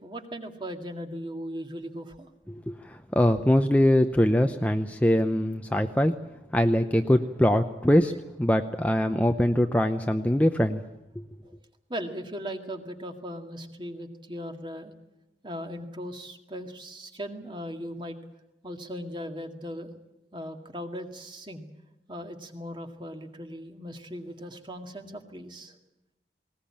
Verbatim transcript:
What kind of uh, genre do you usually go for? Uh, mostly thrillers and some sci-fi. I like a good plot twist, but I am open to trying something different. Well, if you like a bit of a mystery with your uh, uh, introspection, uh, you might also enjoy Where the uh, Crowded Sing. Uh, it's more of a literally mystery with a strong sense of place.